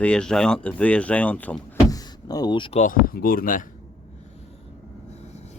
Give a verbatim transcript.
wyjeżdżają, wyjeżdżającą. No i łóżko górne.